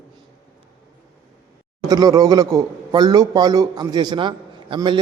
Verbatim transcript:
రోగులకు పళ్ళు పాలు అందజేసిన ఎమ్మెల్యే